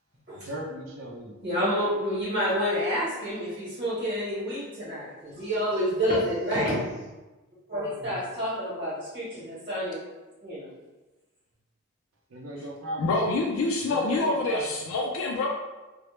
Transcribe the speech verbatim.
Yeah, I'm a, well, you might want to ask him if he's smoking any weed tonight, because he always does it, right? Before he starts talking about the scriptures and starting, you know. Bro, you you smoke? You over there smoking, bro?